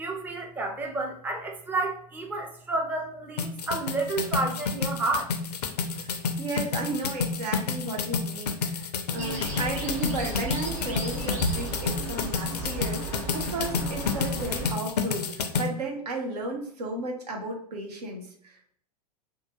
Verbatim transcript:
You feel capable, and it's like even struggle leaves a little spark in your heart. Yes, I know exactly what you mean. Uh, I remember when I finished the street exam last year. At first, it felt very awkward, but then I learned so much about patience.